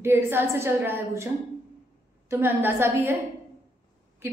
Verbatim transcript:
डेढ़ साल से चल रहा है भूषण, तुम्हें अंदाजा भी है कि